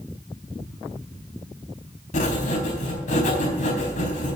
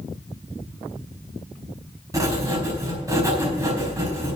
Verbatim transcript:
(no speech)